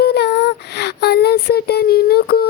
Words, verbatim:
అలసట నిన్ను